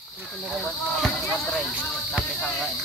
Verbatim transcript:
Sampai